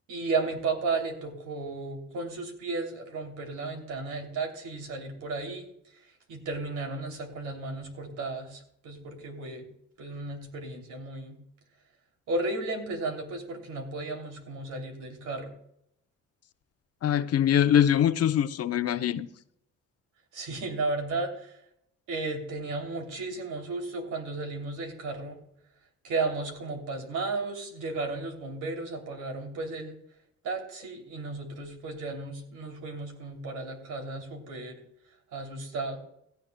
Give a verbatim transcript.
Y a mi papá le tocó con sus pies romper la ventana del taxi y salir por ahí y terminaron hasta con las manos cortadas, pues porque fue pues una experiencia muy horrible, empezando pues porque no podíamos como salir del carro. Ay, qué miedo, les dio mucho susto, me imagino. Sí, la verdad, eh, tenía muchísimo susto cuando salimos del carro. Quedamos como pasmados, llegaron los bomberos, apagaron pues el taxi y nosotros pues ya nos, nos fuimos como para la casa súper asustados.